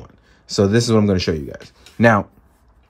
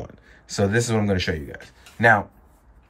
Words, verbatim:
So this is what I'm going to show you guys. Now,